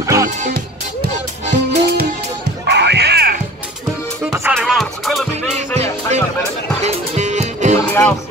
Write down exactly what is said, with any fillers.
yeah! I said he wants. Philippines, yeah. I got it.